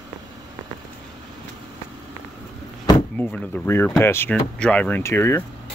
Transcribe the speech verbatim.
Moving to the rear passenger driver interior.